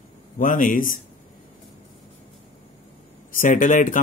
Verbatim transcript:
One is satellite